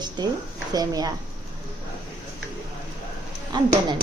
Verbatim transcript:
సేమియా అంతేనండి.